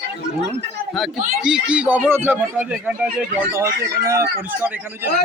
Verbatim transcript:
হ্যাঁ কি কি অবরোধ এখানটা যে জলটা হয়েছে এখানে পরিষ্কার এখানে যে